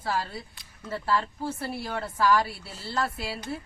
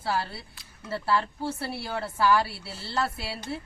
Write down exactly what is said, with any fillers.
சாறு, இந்த தர்பூசணியோட சாறு இதெல்லாம் சேர்ந்து